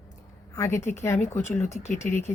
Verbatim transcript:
আগে থেকে আমি কচুলতি কেটে রেখে